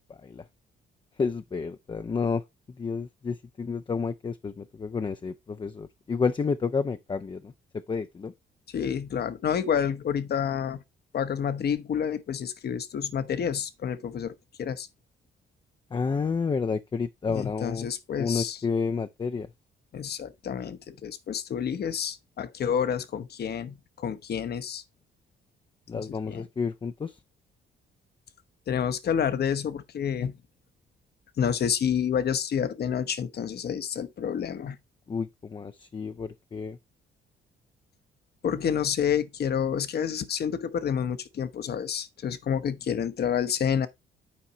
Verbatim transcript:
Baila. Es verdad, no, Dios, yo sí tengo trauma que después me toca con ese profesor. Igual si me toca me cambio, ¿no? Se puede, ¿no? Sí, claro. No, igual ahorita pagas matrícula y pues inscribes tus materias con el profesor que quieras. Ah, verdad que ahorita ahora u- Entonces, uno pues, escribe materia. exactamente. Entonces, pues tú eliges a qué horas, con quién, con quiénes. Las Entonces, vamos a bien. escribir juntos. Tenemos que hablar de eso porque no sé si vaya a estudiar de noche, entonces ahí está el problema. Uy, ¿cómo así? Porque, Porque no sé, quiero, es que a veces siento que perdemos mucho tiempo, ¿sabes? Entonces como que quiero entrar al SENA